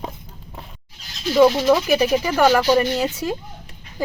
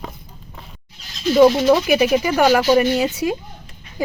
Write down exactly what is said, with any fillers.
ডোগুলো কেটে কেটে দলা করে নিয়েছি।